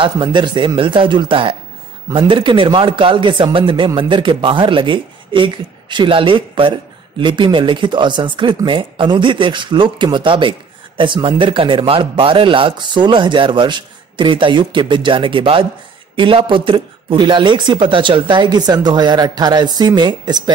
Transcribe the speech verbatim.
मंदिर से मिलता जुलता है। मंदिर के निर्माण काल के संबंध में मंदिर के बाहर लगे एक शिलालेख पर लिपि में लिखित और संस्कृत में अनुदित एक श्लोक के मुताबिक इस मंदिर का निर्माण बारह लाख सोलह हजार वर्ष त्रेता युग के बीत जाने के बाद इला पुत्र शिलालेख से पता चलता है कि सन दो हजार अठारह ईस्वी में इस